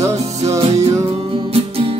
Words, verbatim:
sa'yo.